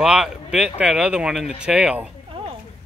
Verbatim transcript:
Bit that other one in the tail.